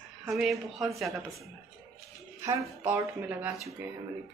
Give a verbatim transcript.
हमें बहुत ज़्यादा पसंद है, हर पॉट में लगा चुके हैं मनी प्लांट।